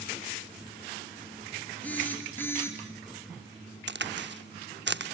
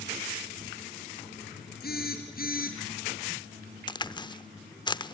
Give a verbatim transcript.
(no speech)